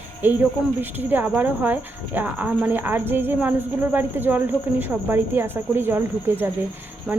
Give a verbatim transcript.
এই রকম বৃষ্টি যদি আবারও হয় মানে আর যে যে মানুষগুলোর বাড়িতে জল ঢোকেনি সব বাড়িতেই আশা করি জল ঢুকে যাবে। মানে